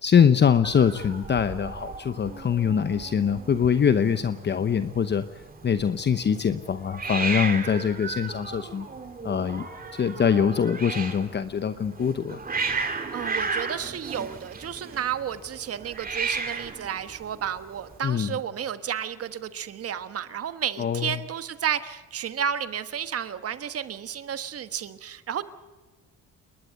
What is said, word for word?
线上社群带来的好处和坑有哪一些呢？会不会越来越像表演或者那种信息茧房啊，反而让人在这个线上社群，呃，这在游走的过程中感觉到更孤独了？嗯，我觉得是有的。就是拿我之前那个追星的例子来说吧，我当时嗯，我们有加一个这个群聊嘛，然后每一哦，天都是在群聊里面分享有关这些明星的事情，然后